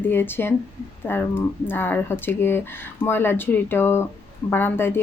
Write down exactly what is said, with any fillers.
দিয়েছেন তার আর হচ্ছে গিয়ে ময়লার ঝুড়িটাও বারান্দায় দিয়ে